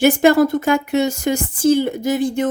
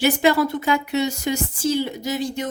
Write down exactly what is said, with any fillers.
J'espère en tout cas que ce style de vidéo